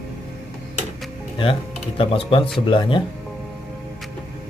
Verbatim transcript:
Ya, kita masukkan sebelahnya.